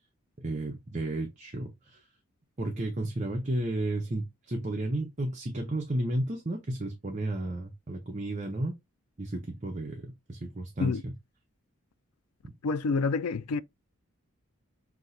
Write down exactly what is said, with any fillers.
Eh, de hecho, porque consideraba que se, se podrían intoxicar con los condimentos, ¿no? Que se les pone a, a la comida, ¿no? Y ese tipo de, de Mm, circunstancias. Pues figúrate que, que